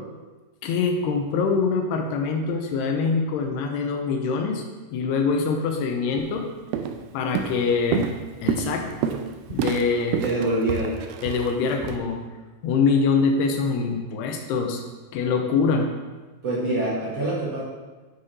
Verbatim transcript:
que compró un apartamento en Ciudad de México de más de dos millones y luego hizo un procedimiento para que el S A C le, le, devolviera. le devolviera como un millón de pesos en impuestos. ¡Qué locura! Pues mira, acá lo que pasa